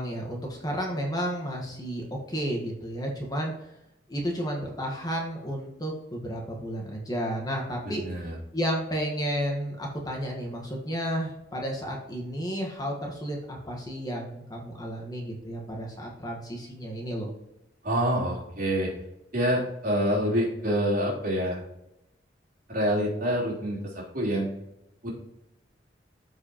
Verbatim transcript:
Ya, untuk sekarang memang masih oke gitu ya, cuman itu cuman bertahan untuk beberapa bulan aja. Nah, tapi Bener. yang pengen aku tanya nih, maksudnya pada saat ini hal tersulit apa sih yang kamu alami gitu ya pada saat transisinya ini loh? Oh, oke. Ya, eee, lebih ke apa ya, realita rutinitas aku yang